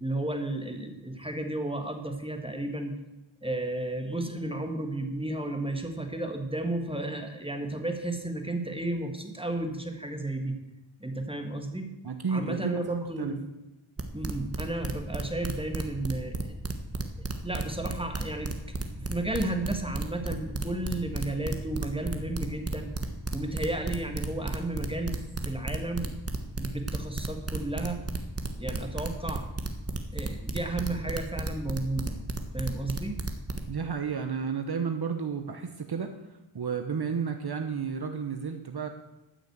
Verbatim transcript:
اللي هو ال ال الحاجة دي هو قضّى فيها تقريبًا آآ جزء من عمره بيبنيها، ولمّا يشوفها كده قدّامه ف يعني طبيعي تحس إنّك أنت إيه، مبسوط أوي وأنت شايف حاجة زي دي، أنت فاهم قصدي؟ أكيد، عامةً أكيد أنا إحساس برضه مختلف. إمم. أنا بابقى شايف دايمًا إن لأ بصراحة يعني في مجال الهندسة عامةً بكل مجالاته مجال مهم جدًا، ومتهيأ لي يعني هو أهم مجال في العالم بالتخصصات كلّها، يعني أتوقع آآ دي أهم حاجة فعلًا موجودة، فاهم قصدي؟ دي حقيقة، أنا أنا دايمًا برضه باحس كده، وبما إنك يعني راجل نزلت بقى